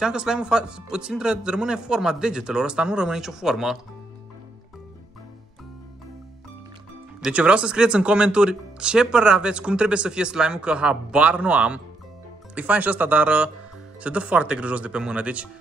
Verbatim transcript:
Știam că slime-ul îți intră, rămâne forma degetelor, ăsta nu rămâne nicio formă. Deci eu vreau să scrieți în comentarii ce părere aveți, cum trebuie să fie slime-ul, că habar nu am. E fain și ăsta, dar uh, se dă foarte greu jos de pe mână. Deci